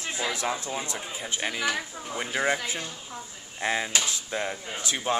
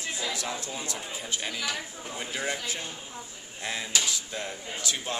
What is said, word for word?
horizontal one so I can catch any wind direction, and the two bottom